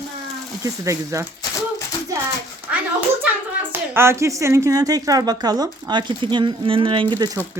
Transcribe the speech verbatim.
İkisi de güzel. Çok güzel. Anne okul çantamı asıyorum. Akif seninkine tekrar bakalım. Akif'in rengi de çok güzel.